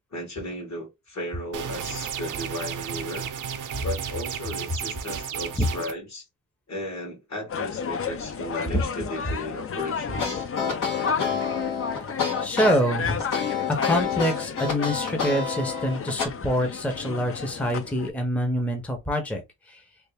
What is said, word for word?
mentioning the pharaoh as the divine ruler, but also the existence of scribes and administrators to manage the day-to-day operations. So, a complex administrative system to support such a large society and monumental project.